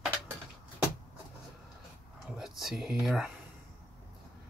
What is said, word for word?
Let's see here.